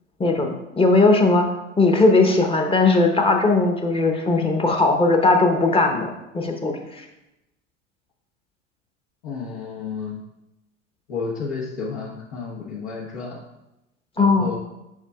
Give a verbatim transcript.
那种，有没有什么你特别喜欢，但是大众就是风评不好或者大众不敢的那些作品？嗯，我特别喜欢看《武林外传》，然后哦，